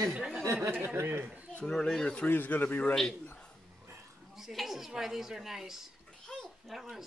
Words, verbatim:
Sooner or later, three is going to be right. See, this is why these are nice. That one's